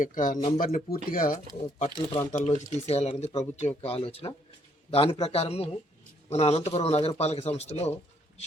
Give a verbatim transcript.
యొక్క నంబర్ని పూర్తిగా పట్టణ ప్రాంతాల్లోంచి తీసేయాలనేది ప్రభుత్వం యొక్క ఆలోచన. దాని ప్రకారము మన అనంతపురం నగరపాలక సంస్థలో